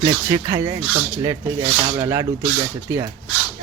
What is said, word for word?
Plate શેખાઈ જાય ને complete થઈ જાય તો આપણા લાડુ થઈ જશે તૈયાર.